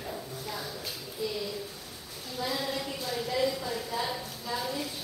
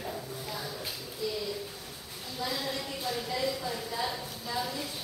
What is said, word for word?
Eh, y van a tener que conectar y desconectar cables